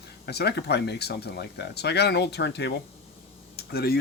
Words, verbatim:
I said I could probably make something like that. So I got an old turntable that I used